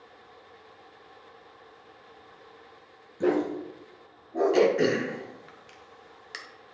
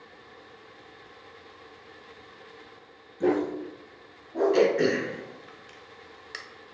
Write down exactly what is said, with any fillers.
(no speech)